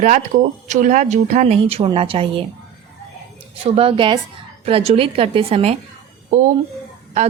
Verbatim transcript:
रात को चूल्हा जूठा नहीं छोड़ना चाहिए। सुबह गैस प्रज्वलित करते समय ओम